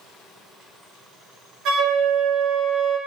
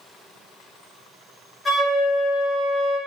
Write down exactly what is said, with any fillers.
(no speech)